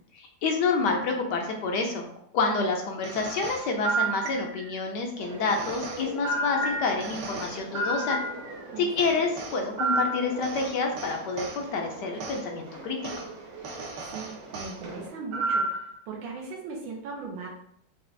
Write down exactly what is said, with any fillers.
Es normal preocuparse por eso. Cuando las conversaciones se basan más en opiniones que en datos, es más fácil caer en información dudosa. Si quieres, puedo compartir estrategias para poder fortalecer el pensamiento crítico. Sí, me interesa mucho, porque a veces me siento abrumada.